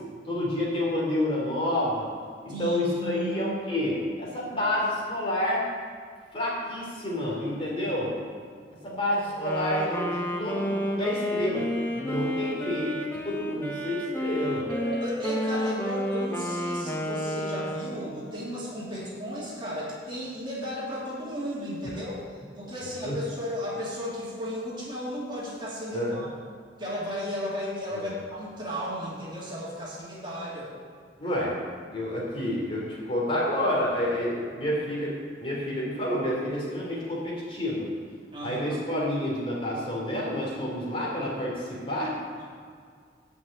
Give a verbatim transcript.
todo dia tem uma neura nova. Então isso aí é o quê? Essa base escolar fraquíssima, entendeu? Essa base escolar onde todo mundo é estrela. Não tem direito todo mundo ser estrela. Cara, eu não sei se você já viu, tem umas competições, cara, que tem medalha pra todo mundo, entendeu? Porque assim, a pessoa, a pessoa que ficou em última, ela não pode ficar sem medalha. Porque ela vai, ela vai, ela vai pegar um trauma, entendeu? Se ela ficar sem medalha. Ué, eu aqui, eu te conto agora. É, minha filha, minha filha me falou, minha filha é extremamente competitiva. Ah. Aí na escolinha de natação dela, nós fomos lá para ela participar.